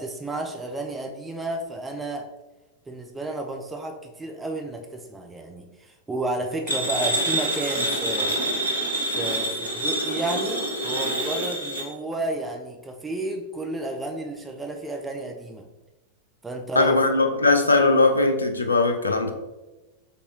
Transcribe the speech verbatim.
تسمعش اغاني قديمة، فانا بالنسبة لي انا بنصحك كتير قوي انك تسمع يعني. وعلى فكرة بقى في مكان في في في الدقي يعني، هو مجرد ان هو يعني كافيه كل الاغاني اللي شغالة فيه اغاني قديمة. فانت لو... طيب لو كلاس ستايل اللي هو فين تجيبها والكلام ده.